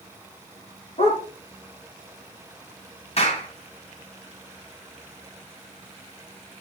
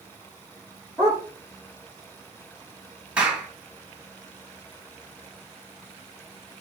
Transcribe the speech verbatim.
(no speech)